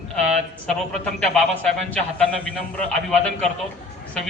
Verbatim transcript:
सर्वप्रथम त्या बाबासाहेबांच्या हातांना विनम्र अभिवादन करतो।